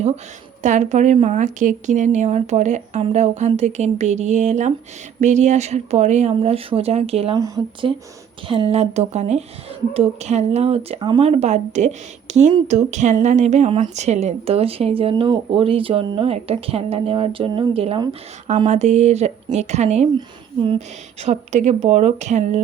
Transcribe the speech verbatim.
হোক তারপরে মা কেক কিনে নেওয়ার পরে আমরা ওখান থেকে বেরিয়ে এলাম। বেরিয়ে আসার পরে আমরা সোজা গেলাম হচ্ছে খেলনার দোকানে। তো খেলনা হচ্ছে আমার বার্থডে, কিন্তু খেলনা নেবে আমার ছেলে, তো সেই জন্য ওরই জন্য একটা খেলনা নেওয়ার জন্য গেলাম। আমাদের এখানে সবথেকে বড় খেলনা